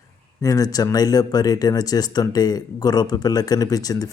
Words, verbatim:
నేను చెన్నైలో పర్యటన చేస్తుంటే గుర్రపు పిల్ల కనిపించింది.